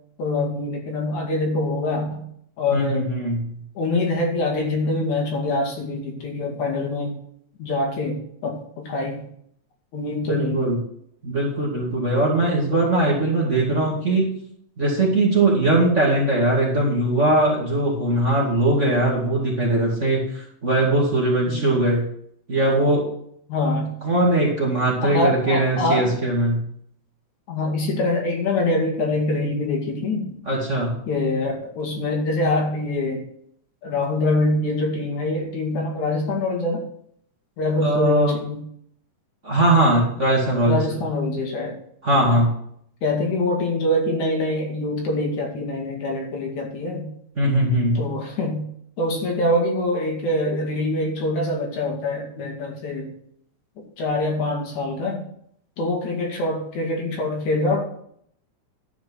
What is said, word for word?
कोई बात नहीं, लेकिन अब आगे देखो होगा। और हम्म हम्म उम्मीद है कि आगे जितने भी मैच होंगे आज से भी जीतेगी और फाइनल में जाके कप उठाए। उम्मीद तो यही बिल्कुल बिल्कुल बिल्कुल भाई। और मैं इस बार ना आईपीएल में देख रहा हूँ कि जैसे कि जो यंग टैलेंट है यार, एकदम युवा जो होनहार लोग हैं यार, वो दिखाई दे रहे हैं। जैसे वैभव सूर्यवंशी हो गए, या वो हाँ। कौन है, एक आ, म्हात्रे करके आ, हैं आ, सीएसके में। हाँ, इसी तरह एक ना मैंने अभी कल एक रील भी देखी थी अच्छा। कि उसमें जैसे आप ये राहुल द्रविड़, ये जो टीम है, ये टीम का नाम राजस्थान रॉयल्स है ना, वैभव सूर्यवंशी आ, की। हाँ हाँ, राजस्थान रॉयल्स। राजस्थान रॉयल्स है शायद। हाँ हाँ। हाँ, कहते हैं कि वो टीम जो है कि नए नए यूथ को लेके आती है, नए नए टैलेंट को लेके आती है। हम्म हम्म हम्म। तो तो उसमें क्या होगा कि वो एक रील में एक छोटा सा बच्चा होता है, मेरे ख्याल से चार या पाँच साल का। तो वो क्रिकेट शॉट क्रिकेटिंग शॉट खेल रहा